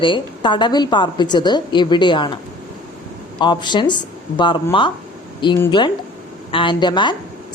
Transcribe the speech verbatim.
തടവിൽ പാർപ്പിച്ചത് എവിടെയാണ്? Options: Burma, England, Andaman,